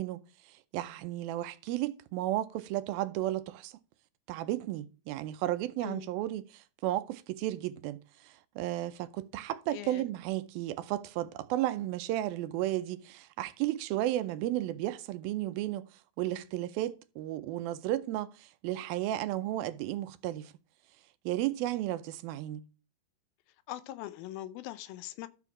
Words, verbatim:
إنه يعني لو أحكي لِك مواقف لا تُعَد ولا تُحصى، تعبتني، يعني خرّجتني عن إمم. شعوري في مواقف كتير جدًا، آآ فكنت حابة ياه! أتكلّم معاكِ، أفضفض، أطلّع المشاعر اللي جوايا دي، أحكي لِك شوية ما بين اللي بيحصل بيني وبينه والاختلافات و ونظرتنا للحياة أنا وهو قد إيه مختلفة، يا ريت يعني لو تسمعيني. آه طبعًا، أنا موجودة عشان أسمعِك.